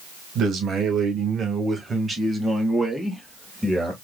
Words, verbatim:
Does my lady know with whom she is going away? Yeah.